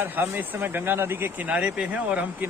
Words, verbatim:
हम इस समय गंगा नदी के किनारे पे हैं और हम